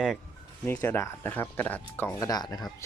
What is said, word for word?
แรกนี่กระดาษนะครับกระดาษกล่องกระดาษนะครับ